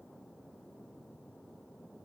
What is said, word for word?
(no speech)